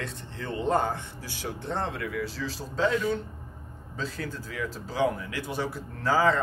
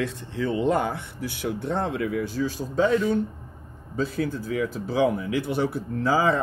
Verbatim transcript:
ligt heel laag, dus zodra we er weer zuurstof bij doen, begint het weer te branden. En dit was ook het nare